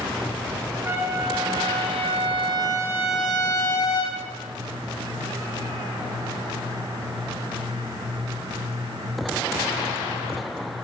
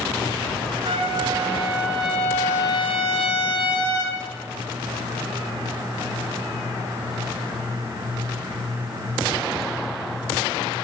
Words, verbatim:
(no speech)